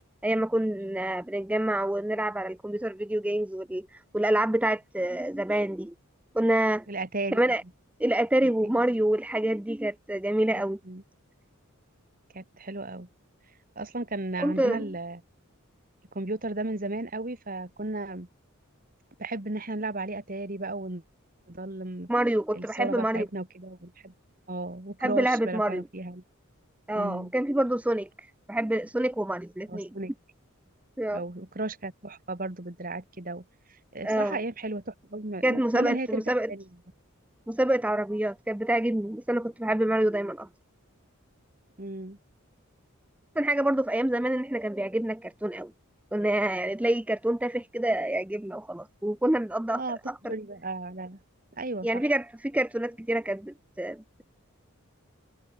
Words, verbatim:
ايام ما كنا بنتجمع ونلعب على الكمبيوتر فيديو جيمز وال... والالعاب بتاعت زمان دي. كنا الاتاري. كمان الاتاري وماريو والحاجات دي كانت جميله قوي. مم. كانت حلوه قوي. اصلا كان كنت عندنا ال- الكمبيوتر ده من زمان قوي، فكنا بحب ان احنا نلعب عليه اتاري بقى ونضلم ماريو، كنت بحب الصاله ماريو. بتاعتنا وكده، وبنحب اه بحب وكراش لعبه بلعب ماريو. فيها. اه امم كان في برضه سونيك، بحب سونيك وماريو الاثنين. سونيك. اه او وكراش كانت تحفه برضو بالدراعات كده و... بصراحه اه ايام حلوه تحفه أوي. كانت اتمنى ان مسابقه هي ترجع مسابقه تاني. مسابقه عربيات كانت بتعجبني، بس انا كنت بحب ماريو دايما اكتر. امم كان حاجه برضه في ايام زمان ان احنا كان بيعجبنا الكرتون قوي. كنا يعني تلاقي كرتون تافه كده يعجبنا وخلاص، وكنا بنقضي اه أكتر أكتر. تتفرجي بقى على، ايوه يعني في صح. كرت... في كرتونات كتيره كانت بت...